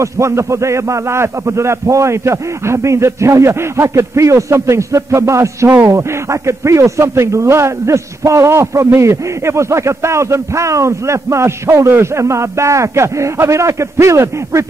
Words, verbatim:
most wonderful day of my life up until that point. Uh, I mean to tell you, I could feel something slip from my soul. I could feel something just fall off from me. It was like a thousand pounds left my shoulders and my back. Uh, I mean, I could feel it.